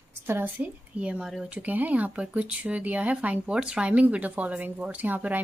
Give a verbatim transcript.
इस तरह से ये हमारे हो चुके हैं। यहाँ पर कुछ दिया है fine words rhyming with the following words. यहाँ पर